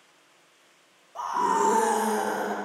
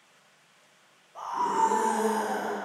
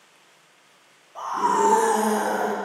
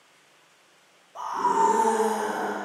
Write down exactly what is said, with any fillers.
(no speech)